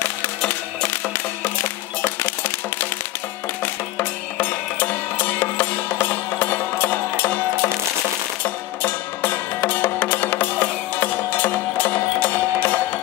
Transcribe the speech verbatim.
(no speech)